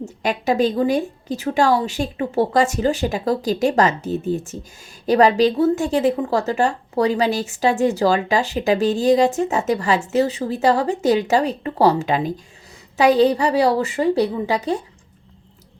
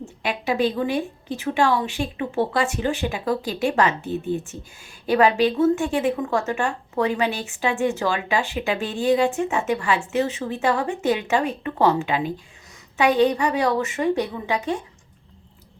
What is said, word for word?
একটা বেগুনের কিছুটা অংশে একটু পোকা ছিল, সেটাকেও কেটে বাদ দিয়ে দিয়েছি। এবার বেগুন থেকে দেখুন কতটা পরিমাণে এক্সট্রা যে জলটা সেটা বেরিয়ে গেছে, তাতে ভাজতেও সুবিধা হবে, তেলটাও একটু কম টানে। তাই এইভাবে অবশ্যই বেগুনটাকে